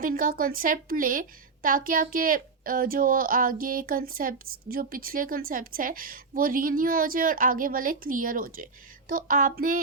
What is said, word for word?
इनका कंसेप्ट लें ताकि आपके जो आगे कंसेप्ट्स जो पिछले कंसेप्ट्स हैं वो रीन्यू हो जाए और आगे वाले क्लियर हो जाए। तो आपने